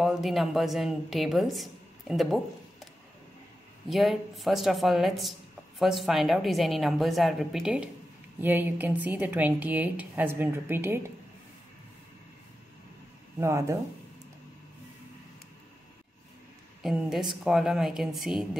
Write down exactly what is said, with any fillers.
all the numbers and tables in the book. Here first of all, let's first find out is any numbers are repeated. Here you can see the twenty-eight has been repeated, no other. In this column I can see